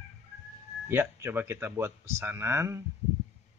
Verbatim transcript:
Ya, coba kita buat pesanan.